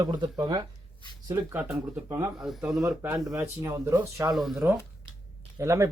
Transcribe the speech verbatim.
கொடுத்துருப்பாங்க, silk cotton கொடுத்துருப்பாங்க. அதுக்கு தகுந்த மாதிரி பேண்ட் மேட்சிங்காக வந்துடும், ஷால் வந்துடும் எல்லாமே.